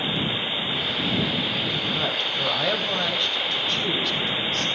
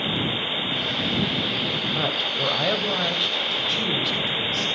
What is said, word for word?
But were I obliged to choose between